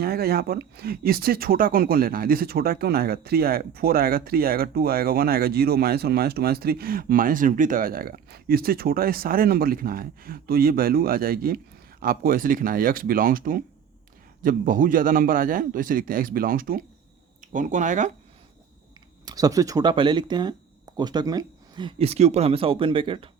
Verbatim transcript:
आएगा यहाँ पर, इससे छोटा कौन कौन लेना है, इससे छोटा कौन आएगा, थ्री आएगा, फोर आएगा, थ्री आएगा, टू आएगा, वन आएगा, zero, minus one, minus two, minus three, minus infinity तक आ जाएगा। इससे छोटा ये सारे नंबर लिखना है, तो ये वैल्यू आ जाएगी आपको ऐसे लिखना है, एक्स बिलोंग्स टू, जब बहुत ज़्यादा नंबर आ जाए तो ऐसे लिखते हैं एक्स बिलोंग्स टू, कौन कौन आएगा, सबसे छोटा पहले लिखते हैं कोष्टक में, इसके ऊपर हमेशा ओपन ब्रैकेट,